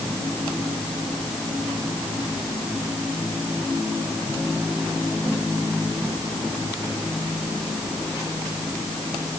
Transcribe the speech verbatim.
(no speech)